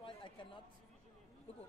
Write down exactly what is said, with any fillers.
I cannot. Look,